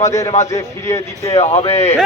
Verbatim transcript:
আমাদের মাঝে ফিরিয়ে দিতে হবে।